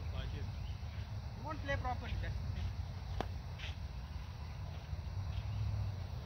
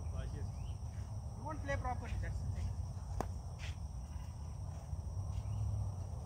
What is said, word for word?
You won't play properly, that's the thing.